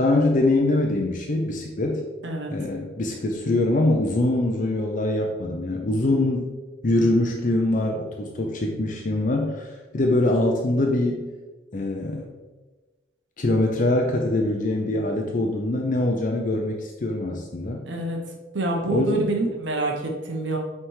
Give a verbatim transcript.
Daha önce deneyimlemediğim bir şey bisiklet. Evet. Ee, bisiklet sürüyorum ama uzun uzun yollar yapmadım. Yani uzun yürümüşlüğüm var, otostop çekmişliğim var. Bir de böyle altında bir e, kilometreler kat edebileceğim bir alet olduğunda ne olacağını görmek istiyorum aslında. Evet. Ya bu O böyle yüzden benim merak ettiğim bir